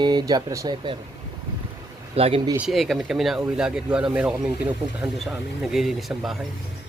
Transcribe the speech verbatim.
Japper Sniper. Laging busy eh, kami kami na uwi lagi at gawa na meron kaming pinupuntahan doon sa amin, naglilinis ng bahay.